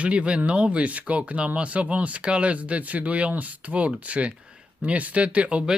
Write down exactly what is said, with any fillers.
Możliwy nowy skok na masową skalę zdecydują stwórcy. Niestety obecnie